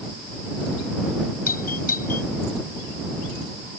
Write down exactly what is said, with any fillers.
(no speech)